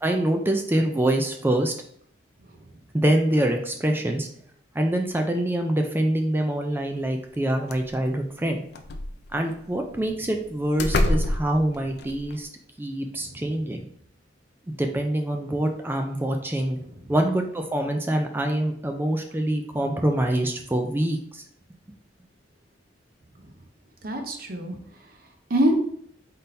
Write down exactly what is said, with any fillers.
I notice their voice first, then their expressions, and then suddenly I'm defending them online like they are my childhood friend. And what makes it worse is how my taste keeps changing depending on what I'm watching. One good performance, and I am emotionally compromised for weeks. That's true. And